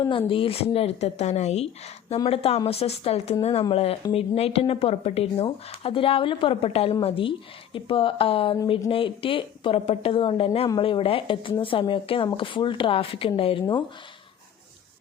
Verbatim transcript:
നന്ദി ഹിൽസിൻ്റെ അടുത്തെത്താനായി. നമ്മുടെ താമസ സ്ഥലത്തു നിന്ന് നമ്മൾ മിഡ് നൈറ്റ് തന്നെ പുറപ്പെട്ടിരുന്നു. അതിരാവിലെ പുറപ്പെട്ടാലും മതി. ഇപ്പോൾ മിഡ് നൈറ്റ് പുറപ്പെട്ടത് കൊണ്ട് തന്നെ നമ്മളിവിടെ എത്തുന്ന സമയമൊക്കെ നമുക്ക് ഫുൾ ട്രാഫിക് ഉണ്ടായിരുന്നു.